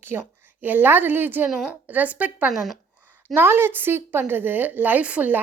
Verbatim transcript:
முக்கியம். எல்லா ரிலீஜனும் ரெஸ்பெக்ட் பண்ணணும். நாலேஜ் சீக் பண்ணுறது லைஃப் ஃபுல்லாக